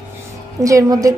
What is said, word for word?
যের মধ্যে